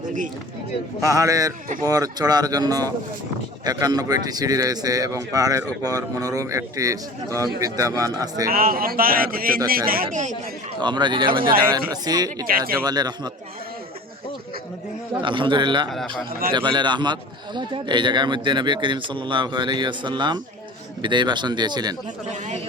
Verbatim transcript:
পাহাড়ের উপর চড়ার জন্য একানব্বইটি সিঁড়ি রয়েছে এবং পাহাড়ের উপর মনোরম একটি স্তর বিদ্যমান আছে। তো আমরা যে জায়গার মধ্যে দাঁড়ায় আছি এটা জবালে রহমত, আলহামদুলিল্লাহ জবালে রহমত। এই জায়গার মধ্যে নবী করিম সাল্লাল্লাহু আলাইহি ওয়াসাল্লাম বিদায়ী ভাষণ দিয়েছিলেন।